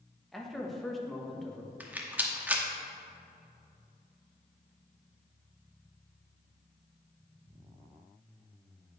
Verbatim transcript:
After a first moment of